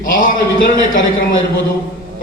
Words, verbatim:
ಆಹಾರ ವಿತರಣೆ ಕಾರ್ಯಕ್ರಮ ಇರ್ಬೋದು,